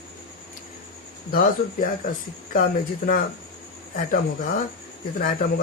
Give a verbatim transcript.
दस रुपया का सिक्का में जितना एटम होगा जितना एटम होगा